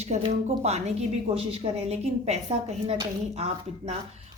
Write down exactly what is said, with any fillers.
कर रहे हैं उनको पाने की भी कोशिश करें, लेकिन पैसा कहीं ना कहीं आप इतना